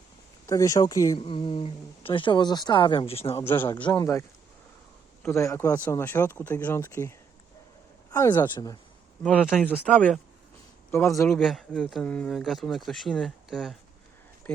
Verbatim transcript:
Te wiesiołki częściowo zostawiam gdzieś na obrzeżach grządek. Tutaj akurat są na środku tej grządki, ale zobaczymy. Może część zostawię, bo bardzo lubię ten gatunek rośliny, te